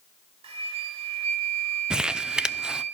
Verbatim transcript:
(no speech)